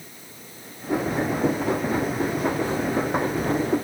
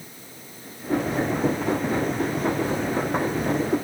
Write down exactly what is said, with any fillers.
(no speech)